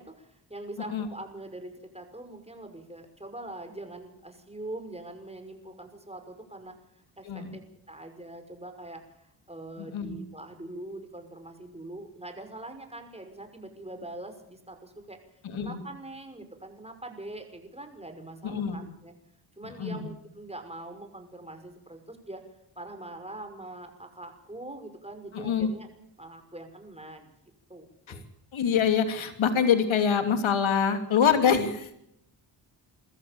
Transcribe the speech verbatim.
tuh yang bisa aku mm-hmm. ambil dari cerita tuh mungkin lebih ke cobalah jangan assume, jangan menyimpulkan sesuatu tuh karena perspektif mm. kita aja, coba kayak uh, mm-hmm. ditelaah dulu, dikonfirmasi dulu, nggak ada salahnya kan, kayak misalnya tiba-tiba balas di status tuh kayak mm-hmm. kenapa Neng gitu kan, kenapa Dek, kayak gitu kan nggak ada masalah mm-hmm. kan ya. Cuman mm-hmm. dia mungkin nggak mau mengkonfirmasi seperti itu, terus dia marah-marah sama kakakku gitu kan, jadi mm-hmm. akhirnya malah aku yang kena gitu. Iya ya, bahkan jadi kayak masalah keluarga.